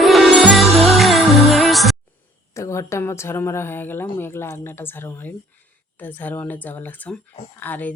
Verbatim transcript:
তো ঘরটা আমার ঝাড়ু মারা হয়ে গেলাম, মেঘলা আগনাটা ঝাড়ু মারিম, তো ঝাড়ু অনেক যাওয়া লাগছে। আর এই